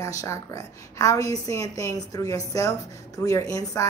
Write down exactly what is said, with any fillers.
chakra. How are you seeing things through yourself, through your insight?